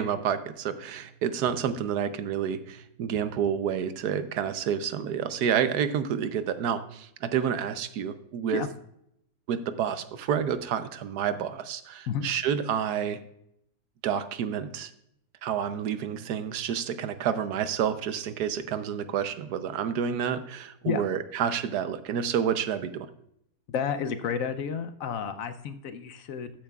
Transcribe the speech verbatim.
in my pocket. So it's not something that I can really gamble away to kind of save somebody else. So yeah, I, I completely get that. Now, I did want to ask you Yeah. with with the boss, before I go talk to my boss, Mhm. should I document how I'm leaving things just to kind of cover myself just in case it comes into question of whether I'm doing that, Yeah. or how should that look? And if so, what should I be doing? That is a great idea. Uh, I think that you should